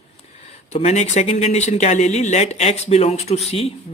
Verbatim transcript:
तो मैंने एक सेकंड कंडीशन क्या ले ली, late x belongs to c